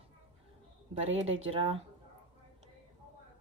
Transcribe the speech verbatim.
bareeda jira.